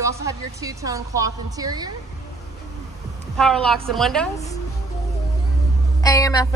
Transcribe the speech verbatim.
You also have your two-tone cloth interior, power locks and windows, A M F